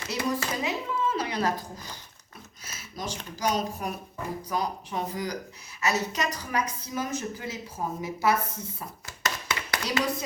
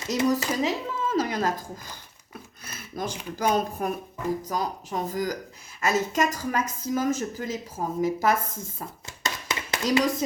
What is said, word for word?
émotionnellement, non, il y en a trop. Non, je ne peux pas en prendre autant. J'en veux... Allez, quatre maximum, je peux les prendre, mais pas six. Hein. Émotionnellement.